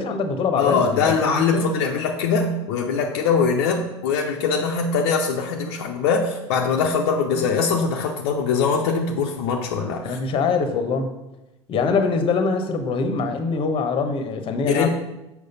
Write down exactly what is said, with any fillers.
عندك بطوله بعدها اه، ده يعني. اللي علم فضل يعمل لك كده ويعمل لك كده وينام ويعمل كده الناحيه التانيه، اصل الناحيه دي مش عاجباه بعد ما دخل ضربه جزاء. اصلا انت دخلت ضربه جزاء وانت جبت جول في الماتش ولا لا؟ انا مش عارف والله. يعني انا بالنسبه لي انا ياسر ابراهيم، مع ان هو رامي فنيا لاعب